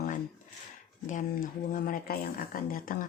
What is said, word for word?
Dan hubungan mereka yang akan datang